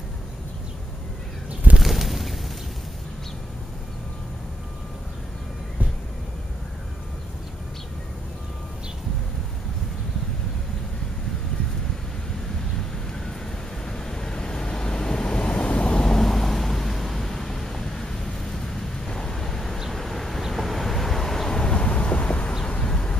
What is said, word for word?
(no speech)